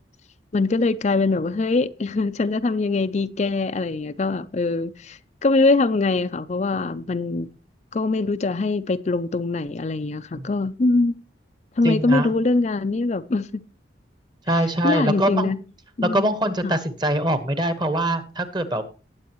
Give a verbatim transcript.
มันก็เลยกลายเป็นแบบว่าเฮ้ยฉันจะทำยังไงดีแกอะไรอย่างเงี้ยก็เออก็ไม่รู้จะทำไงอะค่ะเพราะว่ามันก็ไม่รู้จะให้ไปตรงตรงไหนอะไรอย่างเงี้ยค่ะก็อืมทำไมก็ไม่จริงนะรู้เรื่องงานนี่แบบ ใช่ใช่ ยากแล้วก็บางจริงๆนะอืแล้วก็มบางคนจะตัดสินค่ะใจออกไม่ได้เพราะว่าถ้าเกิดแบบ